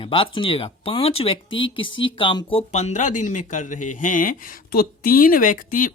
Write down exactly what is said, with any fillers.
बात सुनिएगा, पांच व्यक्ति किसी काम को पंद्रह दिन में कर रहे हैं तो तीन व्यक्ति